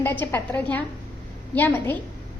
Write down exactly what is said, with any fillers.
अंड्याचे पात्र घ्या, यामध्ये